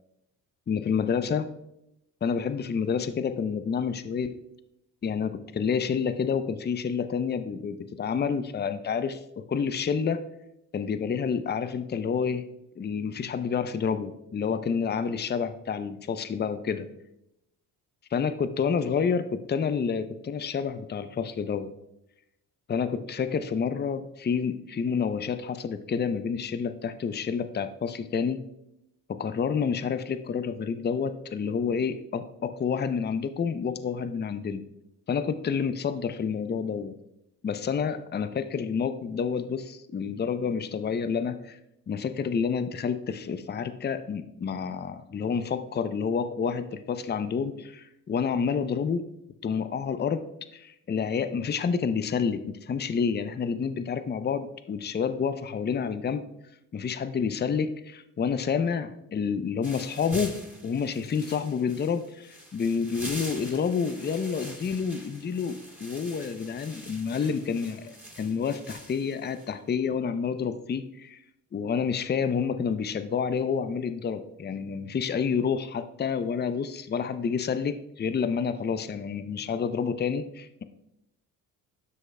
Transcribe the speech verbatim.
كنا في المدرسة. فأنا بحب في المدرسة كده كنا بنعمل شوية. يعني أنا كنت كان ليا شلة كده، وكان في شلة تانية ب- ب- بتتعمل. فأنت عارف كل في شلة كان بيبقى ليها ال- عارف أنت اللي هو إيه، اللي مفيش حد بيعرف يضربه، اللي هو كان عامل الشبح بتاع الفصل بقى وكده. فأنا كنت وأنا صغير كنت أنا ال... كنت أنا الشبح بتاع الفصل ده. فأنا كنت فاكر في مرة في في مناوشات حصلت كده ما بين الشلة بتاعتي والشلة بتاعت فصل تاني. فقررنا مش عارف ليه القرار الغريب دوت اللي هو ايه أق- اقوى واحد من عندكم واقوى واحد من عندنا. فانا كنت اللي متصدر في الموضوع دوت. بس انا انا فاكر الموقف دوت بص لدرجه مش طبيعيه. اللي انا انا فاكر اللي انا دخلت في في عركه مع اللي هو مفكر اللي هو اقوى واحد في الفصل عندهم، وانا عمال اضربه كنت موقعه على الارض. العيال مفيش حد كان بيسلك، ما تفهمش ليه. يعني احنا الاتنين بنتعارك مع بعض والشباب واقفه حوالينا على الجنب، مفيش حد بيسلك. وانا سامع اللي هم اصحابه وهم شايفين صاحبه بيتضرب، بي- بيقولوا له اضربه يلا اديله اديله. وهو يا جدعان المعلم كان كان واقف تحتيه قاعد تحتيه وانا عمال اضرب فيه. وانا مش فاهم هم كانوا بيشجعوا عليه وهو عمال يتضرب. يعني مفيش اي روح حتى، ولا بص ولا حد جه يسلك غير لما انا خلاص يعني مش عايز اضربه تاني.